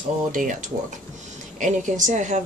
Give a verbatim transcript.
all day at work. And you can see I have